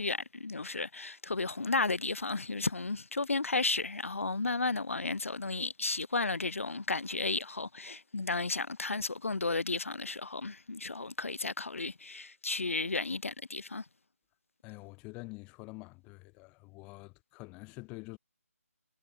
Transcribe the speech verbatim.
远，就是特别宏大的地方，就是从周边开始，然后慢慢的往远走。等你习惯了这种感觉以后，当你想探索更多的地方的时候，你时候可以再考虑去远一点的地方。哎，我觉得你说的蛮对的，我可能是对这